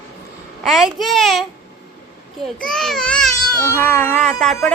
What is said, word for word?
এই যে হ্যাঁ হ্যাঁ তারপরে